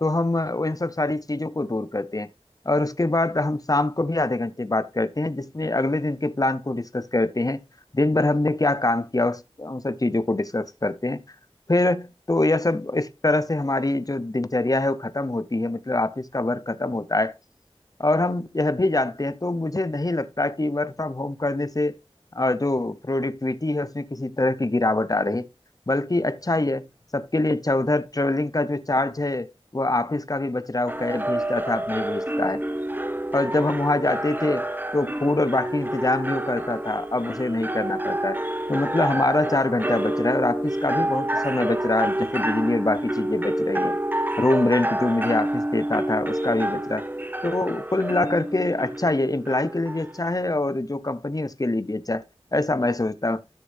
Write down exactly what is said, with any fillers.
तो हम अ, इन सब सारी चीजों को दूर करते हैं। और उसके बाद हम शाम को भी आधे घंटे बात करते हैं, जिसमें अगले दिन के प्लान को डिस्कस करते हैं। दिन भर हमने क्या काम किया उस उन सब चीजों को डिस्कस करते हैं। फिर तो यह सब इस तरह से हमारी जो दिनचर्या है वो खत्म होती है, मतलब ऑफिस का वर्क खत्म होता है। और हम यह भी जानते हैं, तो मुझे नहीं लगता कि वर्क फ्रॉम होम करने से अ, जो प्रोडक्टिविटी है उसमें किसी तरह की गिरावट आ रही, बल्कि अच्छा ही है सबके लिए। अच्छा, उधर ट्रेवलिंग का जो चार्ज है वो ऑफिस का भी बच रहा है, वो कैब भेजता था अब नहीं भेजता है। और जब हम वहाँ जाते थे तो फूड और बाकी इंतजाम भी वो करता था, अब उसे नहीं करना पड़ता है। तो मतलब हमारा चार घंटा बच रहा है और ऑफिस का भी बहुत समय बच रहा है, जैसे बिजली और बाकी चीज़ें बच रही है। रूम रेंट जो मुझे ऑफिस देता था उसका भी बच रहा है। तो कुल मिला करके अच्छा, ये एम्प्लॉय के लिए भी अच्छा है और जो कंपनी है उसके लिए भी अच्छा है, ऐसा मैं सोचता हूँ।